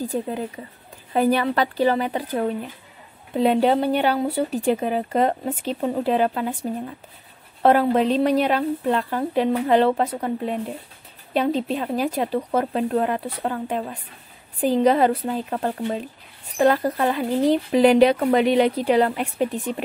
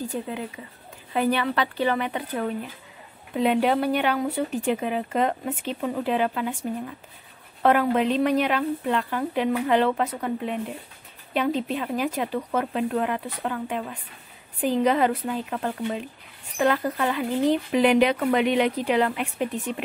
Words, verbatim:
di Jagaraga. Hanya empat kilometer jauhnya. Belanda menyerang musuh di Jagaraga meskipun udara panas menyengat. Orang Bali menyerang belakang dan menghalau pasukan Belanda, yang di pihaknya jatuh korban dua ratus orang tewas, sehingga harus naik kapal kembali. Setelah kekalahan ini, Belanda kembali lagi dalam ekspedisi